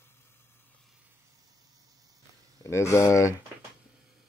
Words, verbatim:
And as I